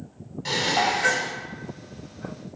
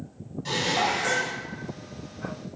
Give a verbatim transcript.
(no speech)